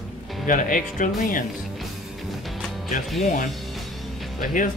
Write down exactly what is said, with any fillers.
We've got an extra lens, just one, but here's